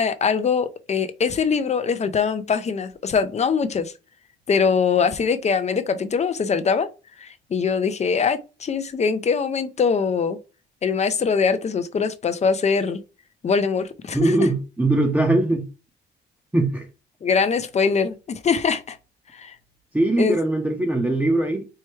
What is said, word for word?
eh, algo, eh, ese libro le faltaban páginas, o sea, no muchas, pero así de que a medio capítulo se saltaba. Y yo dije, ah, chis, ¿en qué momento el maestro de artes oscuras pasó a ser Voldemort? Brutal. Gran spoiler. Sí, Es, literalmente el final del libro ahí.